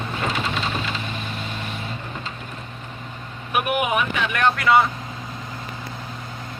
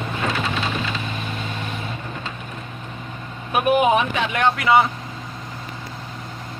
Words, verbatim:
เทอร์โบหอนจัดเลยครับพี่น้อง